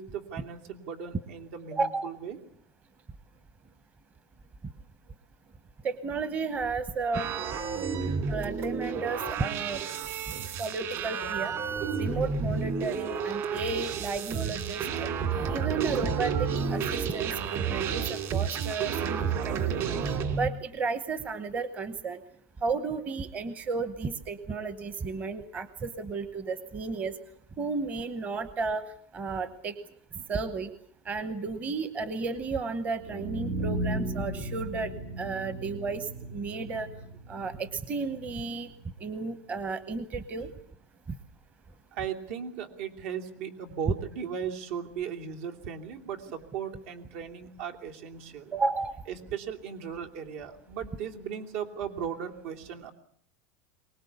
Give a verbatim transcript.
the financial burden in the meaningful way? Technology has uh, uh, tremendous uh, political fear, remote monitoring, and A I diagnostics. Even a robotic assistance could reduce the cost uh, significantly. But it raises another concern. How do we ensure these technologies remain accessible to the seniors who may not uh, uh, tech savvy? And do we really on the training programs or should a uh, device made uh, uh, extremely in, uh, intuitive? I think it has be both device should be user friendly, but support and training are essential, especially in rural area. But this brings up a broader question